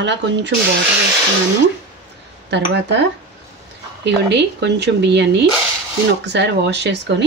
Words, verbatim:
అలా కొంచెం వాటర్ వేసుకున్నాను. తర్వాత ఇగోండి కొంచెం బియ్యాన్ని నేను ఒక్కసారి వాష్ చేసుకొని